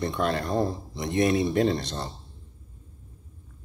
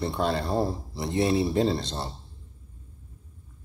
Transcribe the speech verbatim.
been crying at home when you ain't even been in this home.